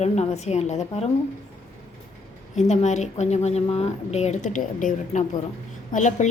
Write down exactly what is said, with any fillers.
அவசியம் இல்லை. அதை பாருங்க, இந்த மாதிரி கொஞ்சம் கொஞ்சமாக இப்படி எடுத்துகிட்டு அப்படியே உருட்டினா போகிறோம். முதல்ல பிள்ளை